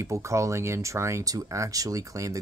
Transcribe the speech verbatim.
people calling in trying to actually claim the